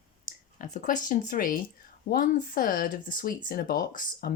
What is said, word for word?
And for question three, one third of the sweets in a box are